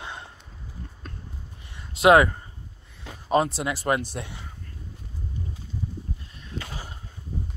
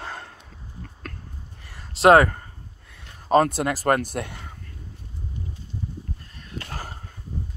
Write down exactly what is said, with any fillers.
So, on to next Wednesday.